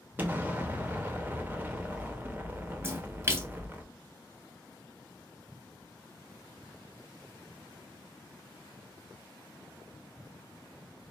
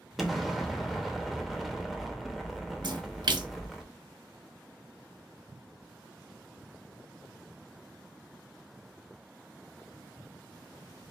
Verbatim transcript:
(no speech)